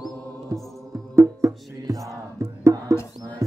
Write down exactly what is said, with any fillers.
(no speech)